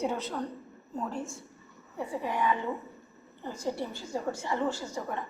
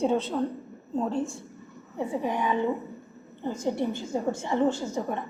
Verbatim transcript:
রসুন, মরিচ, এ জায়গায় আলু, হচ্ছে ডিম সিদ্ধ করছি, আলুও সিদ্ধ করা।